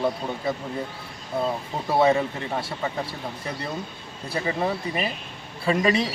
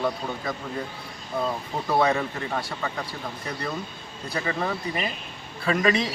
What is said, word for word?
थोडक्यात म्हणजे photo viral करीन अशा प्रकारच्या धमक्या देऊन त्याच्याकडनं तिने खंडणी